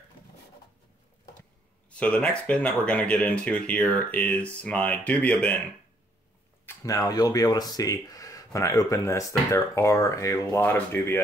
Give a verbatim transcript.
So the next bin that we're going to get into here is my dubia bin. Now you'll be able to see when I open this that there are a lot of dubia